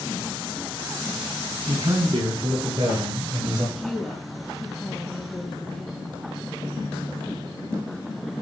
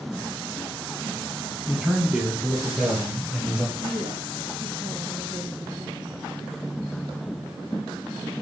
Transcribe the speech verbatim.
You turn here to look down and you don't